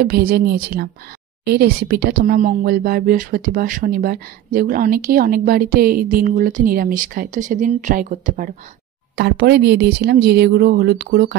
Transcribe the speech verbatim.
ভেজে নিয়েছিলাম। এই রেসিপিটা তোমরা মঙ্গলবার, বৃহস্পতিবার, শনিবার, যেগুলো অনেকেই অনেক বাড়িতে এই দিনগুলোতে নিরামিষ খায়, তো সেদিন ট্রাই করতে পারো। তারপরে দিয়ে দিয়েছিলাম জিরে গুঁড়ো, হলুদ গুঁড়ো,